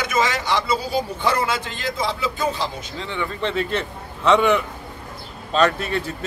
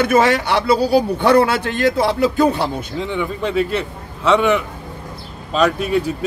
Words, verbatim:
जो है आप लोगों को मुखर होना चाहिए, तो आप लोग क्यों खामोश हैं? नहीं नहीं रफीक भाई, देखिए हर पार्टी के जितने